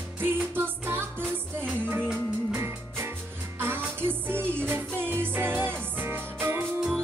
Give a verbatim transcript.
People stop and staring. I can see their faces.